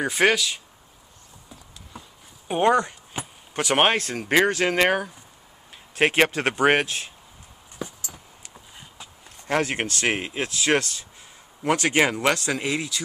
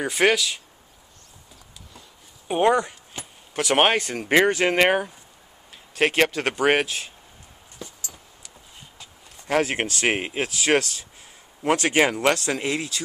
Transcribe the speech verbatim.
your fish, or put some ice and beers in there, take you up to the bridge. As you can see, it's just, once again, less than eighty-two